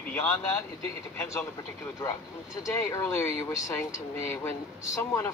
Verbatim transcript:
Beyond that, it, it depends on the particular drug. Today, earlier, you were saying to me, when someone